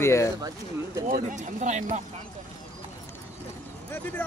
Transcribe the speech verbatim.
Yeah.